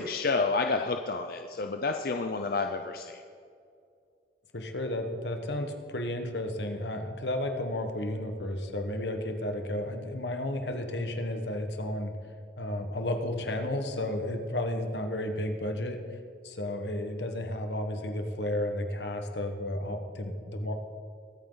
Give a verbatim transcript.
show, I got hooked on it. So, but that's the only one that I've ever seen. For sure, that that sounds pretty interesting. Because I like the Marvel universe, so maybe I'll give that a go. I, thi- my only hesitation is that it's on uh, a local channel, so it probably is not very big budget. So it, it doesn't have obviously the flair and the cast of uh, all the, the Mar-